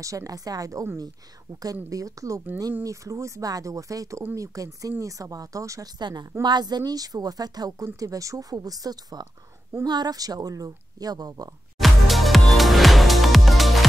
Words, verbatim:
عشان اساعد امي، وكان بيطلب مني فلوس بعد وفاة امي وكان سني سبعتاشر سنة، ومعزنيش في وفاتها، وكنت بشوفه بالصدفة ومعرفش اقوله يا بابا.